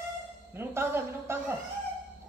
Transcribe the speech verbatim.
Minum tahu, minum tahu.